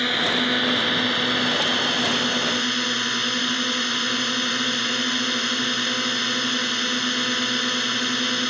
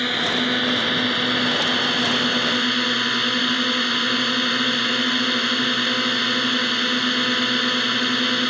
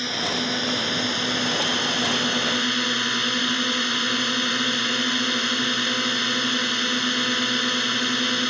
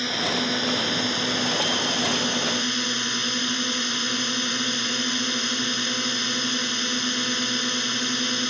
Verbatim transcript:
(no speech)